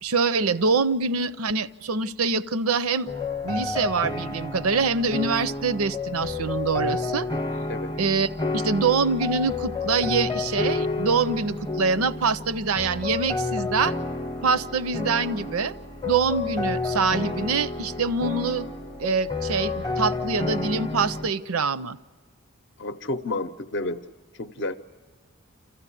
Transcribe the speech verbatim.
Şöyle, doğum günü, hani, sonuçta yakında hem lise var bildiğim kadarıyla hem de üniversite destinasyonunda orası. Evet. Eee, işte, doğum gününü kutla, ye şey, doğum günü kutlayana pasta bizden, yani yemek sizden, pasta bizden gibi. Doğum günü sahibine, işte, mumlu, eee, şey, tatlı ya da dilim pasta ikramı. A, çok mantıklı, evet. Çok güzel.